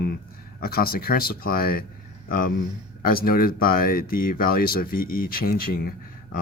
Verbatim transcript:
a constant current supply, um, as noted by the values of V E changing